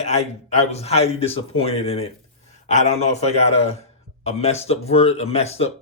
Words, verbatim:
I I was highly disappointed in it. I don't know if I got a a messed up word, a messed up